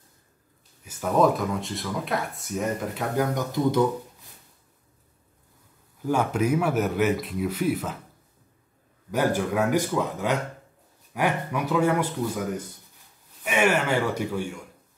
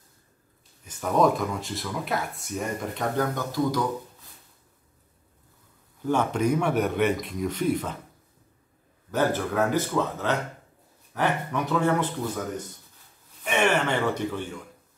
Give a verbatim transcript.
E stavolta non ci sono cazzi, eh, perché abbiamo battuto la prima del ranking FIFA. Belgio, grande squadra, eh? Eh? Non troviamo scusa adesso. E eh, a me rotti i coglioni.